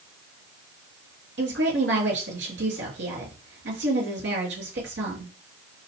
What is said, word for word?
It was greatly my wish that he should do so, he added, as soon as his marriage was fixed on.